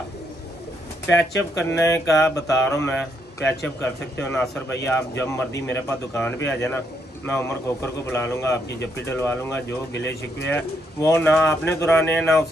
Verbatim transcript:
Patch up करने का बता रहा हूँ मैं, पैचअप कर सकते हो नासिर भाई आप जब मर्जी मेरे पास दुकान पे आ जाना, मैं उमर कोकर को बुला लूँगा, आपकी जप्पी डलवा लूँगा। जो गिले शिकवे है वो ना आपने दुराने ना